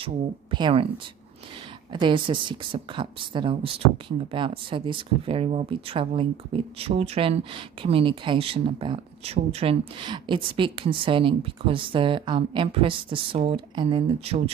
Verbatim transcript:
to parent. There's the Six of Cups that I was talking about. So this could very well be traveling with children, communication about the children. It's a bit concerning because the um, Empress, the Sword, and then the children